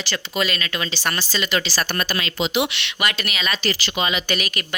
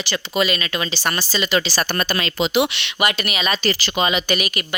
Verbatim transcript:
చెప్పుకోలేనటువంటి సమస్యలతోటి సతమతమైపోతూ వాటిని ఎలా తీర్చుకోవాలో తెలియక ఇబ్బంది